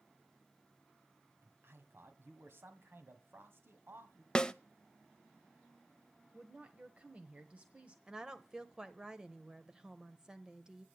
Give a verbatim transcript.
I thought you were some kind of frosty off. Would not your coming here displease? And I don't feel quite right anywhere but home on Sunday, do you?